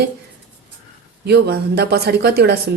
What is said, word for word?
योभन्दा पछाडि कतिवटा